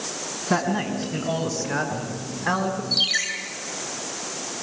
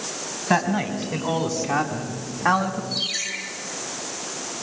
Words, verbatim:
That night, in all its scabbard, Alan put